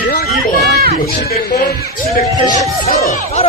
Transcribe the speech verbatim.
이 번 그리고 칠백 번, 칠백팔십사 번.